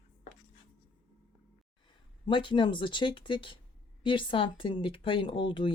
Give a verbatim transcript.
Makinamızı çektik. bir santimlik payın olduğu